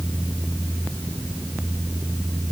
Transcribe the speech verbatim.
(no speech)